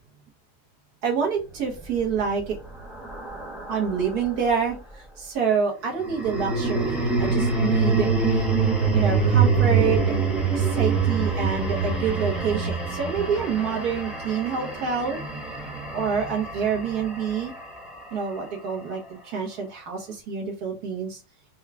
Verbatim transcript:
I want it to feel like I'm living there. So I don't need the luxury. I just need, you know, comfort, safety, and a good location. So maybe a modern, clean hotel or an Airbnb. You know what they call like the transient houses here in the Philippines.